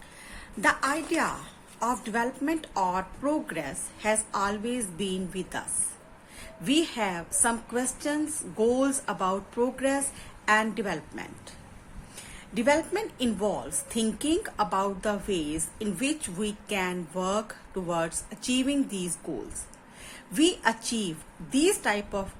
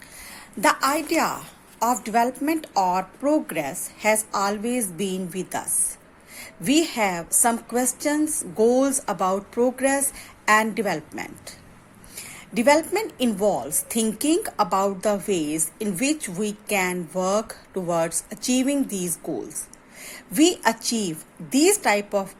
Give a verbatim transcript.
The idea of development or progress has always been with us. We have some questions, goals about progress and development. Development involves thinking about the ways in which we can work towards achieving these goals. We achieve these type of